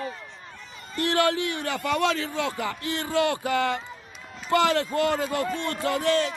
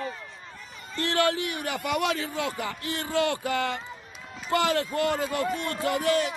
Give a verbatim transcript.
Tiro libre a favor y Roca. Y Roca para el jugador de conjunto de